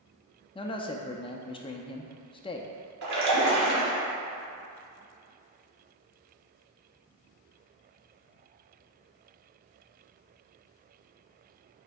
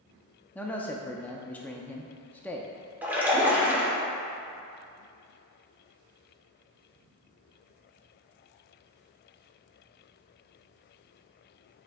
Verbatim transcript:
No, no, said Ferdinand, restraining him. Stay.